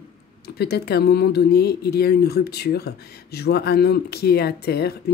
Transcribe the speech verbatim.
Peut-être qu'à un moment donné, il y a une rupture. Je vois un homme qui est à terre, une